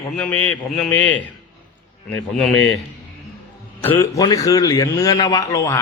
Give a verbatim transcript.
ผมยังมีผมยังมีนี่ผมยังมีคือพวกนี้คือเหรียญเนื้อนวะโลหะ